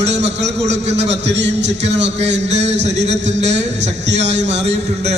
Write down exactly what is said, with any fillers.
മക്കൾക്ക് കൊടുക്കുന്ന പത്തിരിയും ചിക്കനും ഒക്കെ എൻ്റെ ശരീരത്തിന്റെ ശക്തിയായി മാറിയിട്ടുണ്ട്.